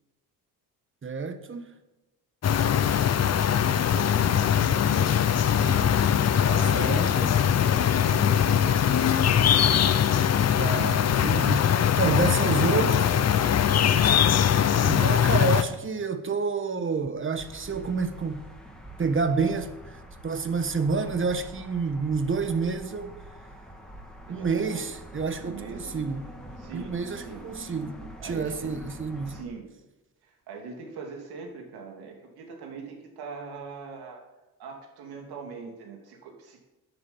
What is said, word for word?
Certo. Certo. Então, dessas oito, cara, eu acho que eu tô. Eu acho que se eu começar a pegar bem as, as próximas semanas, eu acho que em uns dois meses, eu- um mês, eu acho que eu Isso. consigo. Em um Sim. mês, eu acho que eu consigo tirar essa- Aí, essas músicas. sim. Aí a gente tem que fazer sempre, cara. É que o guita também tem que estar apto mentalmente, né? Psico,